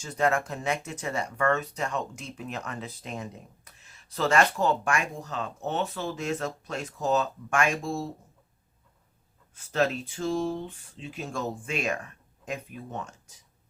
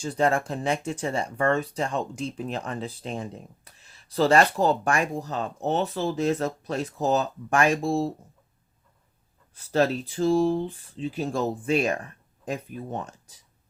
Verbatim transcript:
that are connected to that verse to help deepen your understanding. So that's called Bible Hub. Also, there's a place called Bible Study Tools. You can go there if you want.